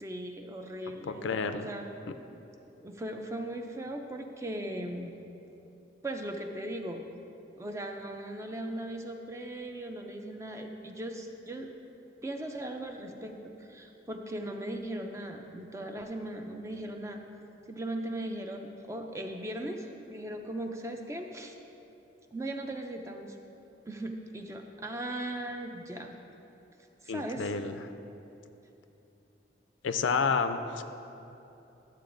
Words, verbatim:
Sí, No puedo horrible. O creerlo. sea, Mm. fue, fue muy feo porque, pues lo que te digo, o sea, no, no le dan un aviso previo, no le dicen nada. Y yo, s- yo pienso hacer algo al respecto, porque no me dijeron nada, en toda la semana no me dijeron nada. Simplemente me dijeron, oh, el viernes, me dijeron como, que, ¿sabes qué? No, ya no te necesitamos. Y yo, ah, ya, ¿sabes? Increíble. Esa,